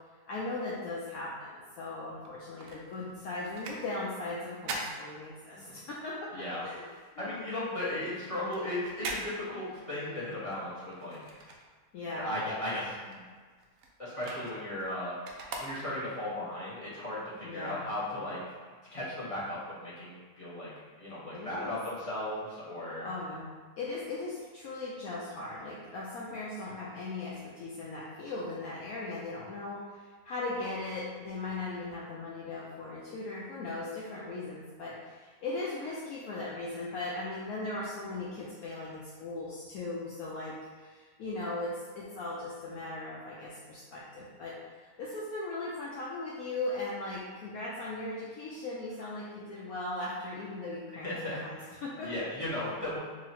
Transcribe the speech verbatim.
I know that does happen, so unfortunately the good sides and the downsides of homeschooling exist. Yeah. I mean, you know, the age struggle, it, it's a difficult thing to hit a balance with, like, yeah. I, I guess, especially when you're, uh, when you're starting to fall behind, it's hard to figure yeah. out how to, like, catch them back up and making them feel like, you know, like, bad about themselves, or... Um, it is, it is truly just hard. Like, uh, some parents don't have any expertise in that field, in that area. They don't know how to get it. They might not even have the money to afford a tutor. Who knows? Different reasons. But it is risky for that reason. But, I mean, then there are so many kids failing in schools, too. So, like, you know, it's it's all just a matter of, I guess, perspective. But this has been really fun talking with you, and like, congrats on your education. You sound like you did well after, even though you kind of yeah, you know. The